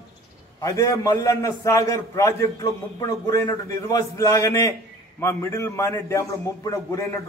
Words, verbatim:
అదే మల్లన్న సాగర్ ప్రాజెక్టులో ముంపునకు గురైనటువంటి నిర్వాసితులాగానే మా మిడిల్ మానేట్ డ్యాంలో ముంపునకు గురైనటువంటి